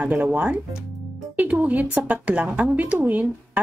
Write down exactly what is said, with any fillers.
Pangalawan, iguhit sapat lang ang bituin at